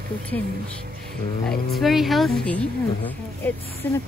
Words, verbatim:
tinge. Mm. Uh, it's very healthy. Mm-hmm. It's in a